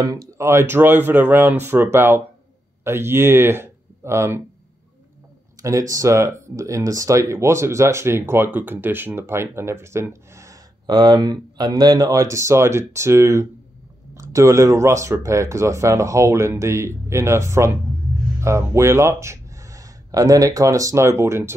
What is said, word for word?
Um, I drove it around for about a year, um, and it's uh, in the state it was. It was actually in quite good condition, the paint and everything. Um, and then I decided to do a little rust repair because I found a hole in the inner front um, wheel arch, and then it kind of snowballed into